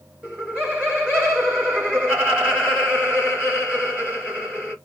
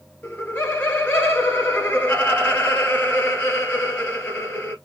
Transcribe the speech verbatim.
(no speech)